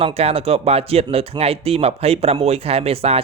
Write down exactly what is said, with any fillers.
តង់ការនគរបាលជាតិនៅថ្ងៃទីยี่สิบหกខែមេសា